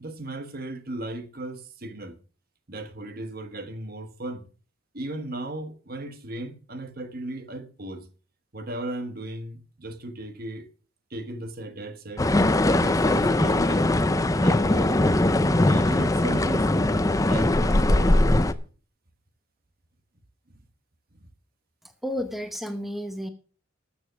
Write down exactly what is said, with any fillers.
The smell felt like a signal that holidays were getting more fun. Even now, when it's rain, unexpectedly I pause whatever I'm doing just to take a take in the set that set. It feels grounding, like home, not in its senses, like home itself. Oh, that's amazing.